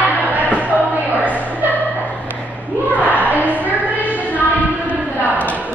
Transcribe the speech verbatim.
That's totally yours. Yeah, and the square footage does not include the balcony.